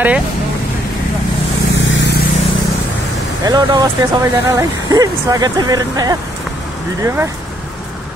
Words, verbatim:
अरे हेलो नमस्ते सबैजनालाई स्वागत छ मेरो नयाँ भिडियोमा।